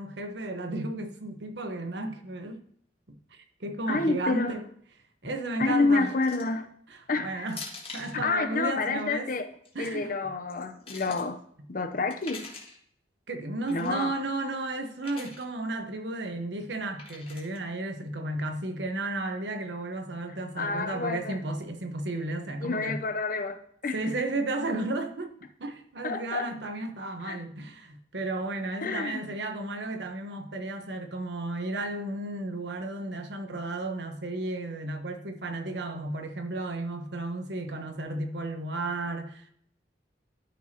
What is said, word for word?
un jefe de la tribu que es un tipo que nada que ver, que es como Ay, pero... gigante. Ese me Ay, no me encanta. acuerdo. Bueno, Ah, no, olvídense, pará, ¿no ya ves? sé. El de los... los... Dothraki. Que- no, no, No. no, no, es uno que es como una tribu de indígenas que, que viven ahí, es el- como el cacique. No, no, el día que lo vuelvas a ver te vas a dar Ah, cuenta porque es, bueno. imposi- es imposible, o sea, Y me como voy a que. acordar de vos. Sí, sí, sí, te vas a acordar. Al final también estaba mal. Pero bueno, eso también sería como algo que también me gustaría hacer, como ir a algún lugar donde hayan rodado una serie de la cual fui fanática, como por ejemplo Game of Thrones, y conocer tipo el lugar.